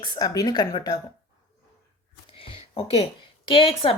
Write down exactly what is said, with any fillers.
அப்படின்னு கன்வெர்ட் ஆகும். Okay, kx